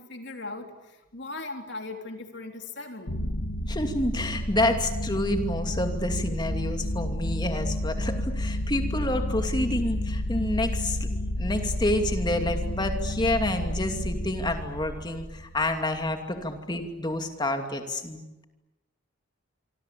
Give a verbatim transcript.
figure out why I'm tired twenty-four into seven. That's true in most of the scenarios for me as well. People are proceeding in next next stage in their life, but here I am just sitting and working, and I have to complete those targets.